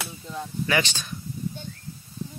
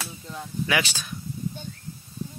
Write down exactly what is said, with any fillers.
next